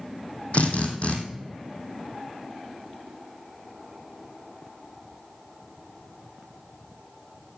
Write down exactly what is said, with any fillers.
(no speech)